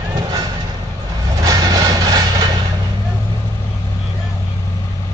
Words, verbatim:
(no speech)